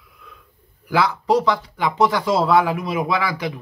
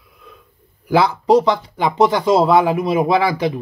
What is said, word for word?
La, popa, la potasova, la numero quarantadue.